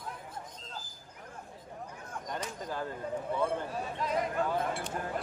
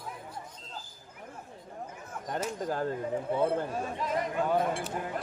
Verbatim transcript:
Current కాదు, power bank.